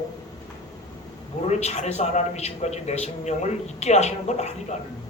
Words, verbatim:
뭐를 잘해서 하나님이 지금까지 내 생명을 있게 하시는 건 아니라는